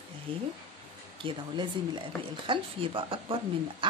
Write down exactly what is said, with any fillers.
اهي كده، ولازم الخلف يبقى اكبر من